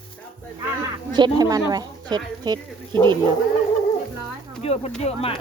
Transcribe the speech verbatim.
เช็ดให้มันไว้เช็ดเช็ดขี้ดินเนาะเยอะพอเยอะมาก